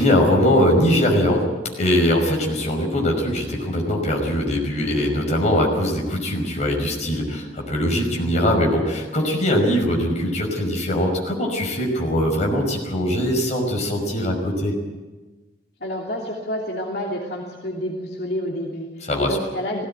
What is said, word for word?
un roman euh, nigérian. Et en fait, je me suis rendu compte d'un truc, j'étais complètement perdu au début, et notamment à cause des coutumes, tu vois, et du style. Un peu logique, tu me diras, mais bon, quand tu lis un livre d'une culture très différente, comment tu fais pour euh, vraiment t'y plonger sans te sentir à côté? Alors rassure-toi, c'est normal d'être un petit peu déboussolé au début. Ça me Et dans ce rassure. cas-là,